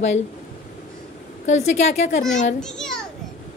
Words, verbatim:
Mobile कल से क्या क्या करने वाले?